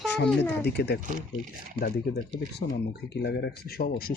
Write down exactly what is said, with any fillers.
সামনে দাদিকে দেখো, ওই দাদিকে দেখো, দেখছো না মুখে কি লাগা রাখছে, সব অসুস্থ।